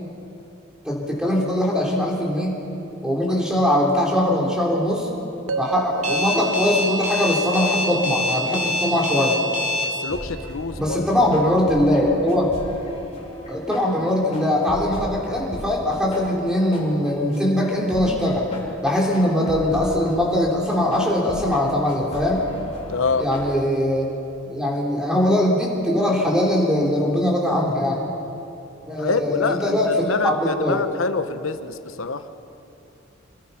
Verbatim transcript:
انت بتتكلم في كل واحد عشرين ألف جنيه، وممكن تشتغل على بتاع شهر ولا شهر ونص، فحق ومبلغ كويس وكل حاجه. بس انا بحب اطمع، انا بحب الطمع شويه. بس لوكشه فلوس، بس الطمع بمرض الله. هو الطمع بمرض الله. اتعلم انا باك اند، فاهم، اخفف اتنين من ميتين باك اند وانا اشتغل، بحيث ان بدل متقسم المبلغ يتقسم على عشرة يتقسم على تمانية، فاهم؟ اه يعني يعني هو ده دي التجاره الحلال اللي اللي ربنا راضي عنها يعني. حلو. آه، لا انت ايه انت رايك في دماغك الطمع دماغك حلوه في البيزنس بصراحه.